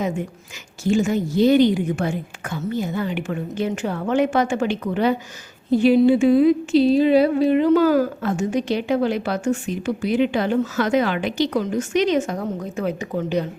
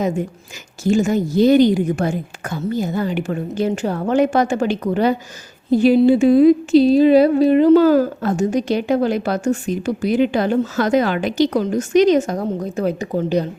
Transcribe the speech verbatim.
அது கீழே தான் ஏறி இருக்கு பாரு, கம்மியாக தான் அடிப்படும் என்று அவளை பார்த்தபடி கூற, என்னது கீழே விழுமா? அது கேட்டவளை பார்த்து சிரிப்பு பீரிட்டாலும் அதை அடக்கி கொண்டு சீரியஸாக முகைத்து வைத்து கொண்டான்.